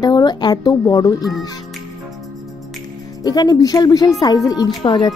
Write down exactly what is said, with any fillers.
এটা হলো এত বড় ইলিশ। এখানে বিশাল বিশাল সাইজের ইলিশ পাওয়া যাচ্ছে।